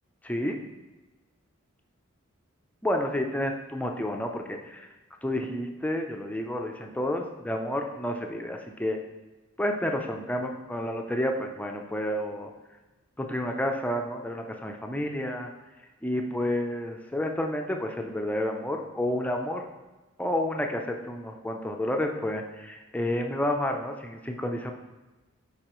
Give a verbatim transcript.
Sí. Bueno, sí, tienes tu motivo, ¿no? Porque tú dijiste, yo lo digo, lo dicen todos, de amor no se vive. Así que, pues, tienes razón. En cambio, con la lotería, pues, bueno, puedo construir una casa, ¿no? Darle una casa a mi familia. Y, pues, eventualmente, pues, el verdadero amor, o un amor, o una que acepte unos cuantos dólares, pues, eh, me va a amar, ¿no? Sin, sin condición.